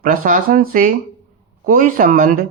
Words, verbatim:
प्रशासन से कोई संबंध